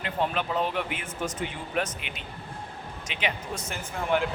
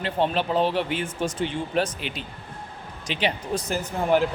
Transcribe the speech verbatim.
ने फॉर्मूला पढ़ा होगा v equals to you plus A T, ठीक है। तो उस सेंस में हमारे